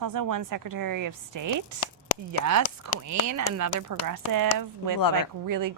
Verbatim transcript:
Also one Secretary of State. Yes, Queen, another progressive with Love like it. really